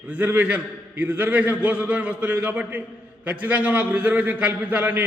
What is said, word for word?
reservation ఈ reservation గోసతో వస్తలేదు కాబట్టి ఖచ్చితంగా మాకు రిజర్వేషన్ కల్పించాలని